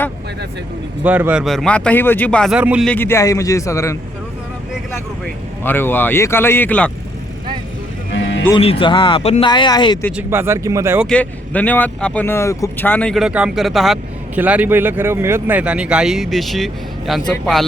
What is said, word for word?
बर बर बर. मग आता ही जी बाजार मूल्य किती आहे म्हणजे साधारण? एक लाख रुपये. अरे वा, एकाला एक लाख दोन्हीचं. हा पण नाही आहे त्याची बाजार किंमत आहे. ओके धन्यवाद. आपण खूप छान इकडं काम करत आहात. खिलारी बैल खरं मिळत नाहीत आणि गाई देशी यांचं पालन